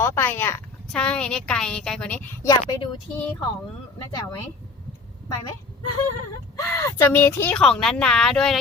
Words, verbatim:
ไปอ่ะใช่เนี่ยไกลไกลกว่านี้อยากไปดูที่ของน้าแจ๋วไหมไปไหม จะมีที่ของน้าๆด้วยนะ